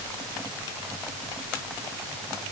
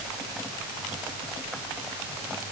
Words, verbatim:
(no speech)